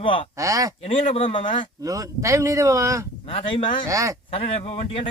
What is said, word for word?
Hả? Ini apa mama? Lu time ni tu mama. Nah time mah. Sana ada pun tiga